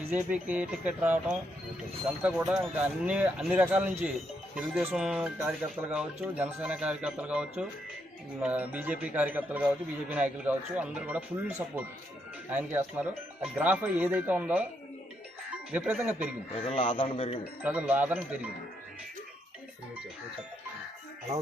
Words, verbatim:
బీజేపీకి టికెట్ రావడం ఇదంతా కూడా ఇంకా అన్ని అన్ని రకాల నుంచి తెలుగుదేశం కార్యకర్తలు కావచ్చు, జనసేన కార్యకర్తలు కావచ్చు, బీజేపీ కార్యకర్తలు కావచ్చు, బీజేపీ నాయకులు కావచ్చు, అందరూ కూడా ఫుల్ సపోర్ట్ ఆయనకి చేస్తున్నారు. ఆ గ్రాఫ్ ఏదైతే ఉందో విపరీతంగా పెరిగింది, ప్రజల్లో ఆదరణ పెరిగింది ప్రజల్లో ఆదరణ పెరిగింది